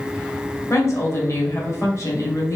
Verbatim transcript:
Friends old and new have a function in relief